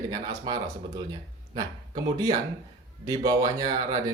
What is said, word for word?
dengan asmara sebetulnya. Nah, kemudian di bawahnya Raden